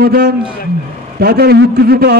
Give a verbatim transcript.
তাদের মুক্তিযুদ্ধ